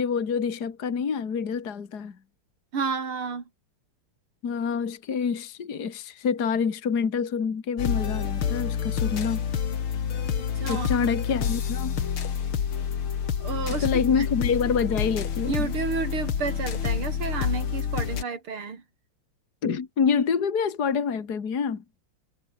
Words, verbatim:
वो जो ऋषभ का नहीं है वीडियो डालता है। हाँ हाँ। हाँ उसके इस, इस सितार इंस्ट्रूमेंटल सुन के भी मजा आ जाता है उसका सुनना। तो चाणक्य है मतलब तो लाइक मैं सुबह एक बार बजा ही लेती हूँ। यूट्यूब यूट्यूब पे चलते हैं क्या उसके गाने की? स्पॉटिफाई पे हैं? यूट्यूब पे भी है, स्पॉटिफाई पे भी है।